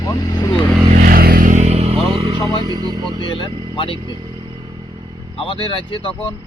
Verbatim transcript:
এখন শুরু হয়েছে। পরবর্তী সময় বিদ্যুৎ মন্ত্রী এলেন মানিক দে। আমাদের রাজ্যে তখন